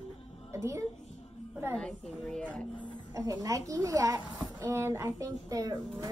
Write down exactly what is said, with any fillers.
Adidas? What are Nike they? Reacts. Okay, Nike Reacts, and I think they're